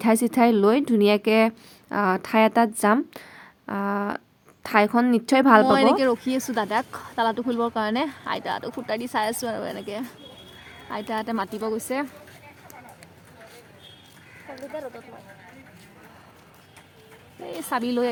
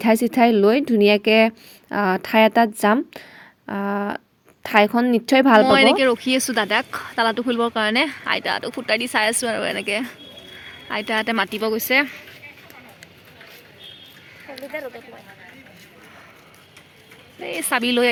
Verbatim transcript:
মিঠাই চিঠাই লৈ ধুনীয়াকৈ ঠাই এটাত যাম ঠাইখন নিশ্চয় ভাল পাব এনেকৈ ৰখি আছোঁ দাদাক তালাটো খুলিবৰ কাৰণে আইতাটো ফুটা দি চাই আছোঁ আৰু এনেকৈ আইতাহঁতে মাতিব গৈছে এই চাবি লৈ